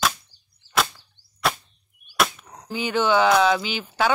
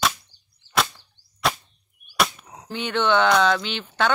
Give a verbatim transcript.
మీరు మీ తరం